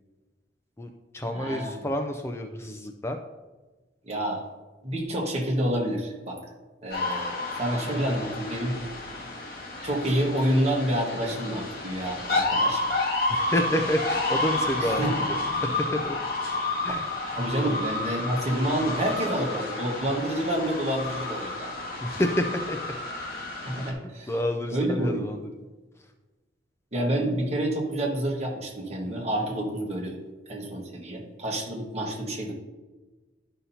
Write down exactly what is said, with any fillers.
Bu çalma mevzusu falan nasıl oluyor hırsızlıklar? Ya birçok şekilde olabilir. Bak, eee, sana şöyle anlatayım. Benim çok iyi oyundan bir arkadaşım var. Ya arkadaş. O da mı senin o arkadaş? Tabii canım, ben de nasibimi aldım. Herkes alacak. Dolandırıcılar bile dolandırıcı oluyor. Öyle Dolandırırsan mi ya oluyor? dolandır. Ya ben bir kere çok güzel bir zırh yapmıştım kendime. Artı dokuz böyle en son seviye. Taşlı maçlı bir şeydi.